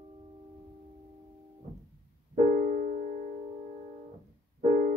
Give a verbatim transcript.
(no speech)